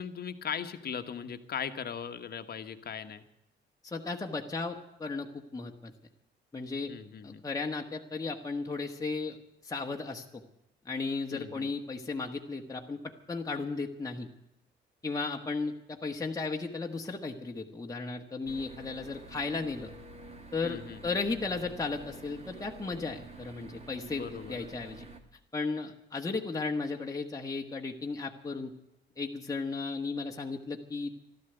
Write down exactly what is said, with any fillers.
पण तुम्ही काय शिकला होता म्हणजे काय करावं पाहिजे, काय नाही? स्वतःचा बचाव करणं खूप महत्त्वाचं आहे. म्हणजे हं, हं, अ, हं. खऱ्या नात्यात तरी आपण थोडेसे सावध असतो आणि जर हं, हं. कोणी पैसे मागितले, तर आपण पटकन काढून देत नाही किंवा आपण त्या पैशांच्या ऐवजी त्याला दुसरं काहीतरी देतो. उदाहरणार्थ मी एखाद्याला जर खायला नेलं, तर हं, हं. तरही त्याला जर चालत असेल, तर त्यात मजा आहे खरं म्हणजे पैसे बरोबर. द्यायच्या ऐवजी. पण अजून एक उदाहरण माझ्याकडे हेच आहे. एका डेटिंग ॲपवरून एक जणानी मला सांगितलं, की